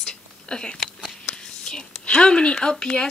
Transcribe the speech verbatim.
Okay. Okay. How many L P S